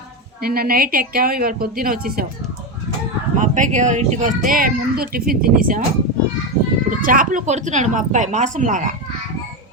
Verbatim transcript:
నిన్న నైట్ ఎక్కాము, ఇవాళ పొద్దున వచ్చేసాం. మా అబ్బాయికి ఇంటికి వస్తే ముందు టిఫిన్ తినేసాం. ఇప్పుడు చేపలు కొడుతున్నాడు మా అబ్బాయి మాసంలాగా.